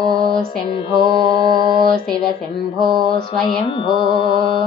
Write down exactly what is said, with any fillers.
शम्भो शिव शम्भो स्वयम्भो।